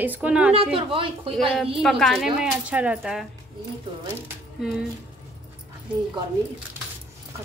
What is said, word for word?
इसको ना पकाने में अच्छा रहता है। गर्मी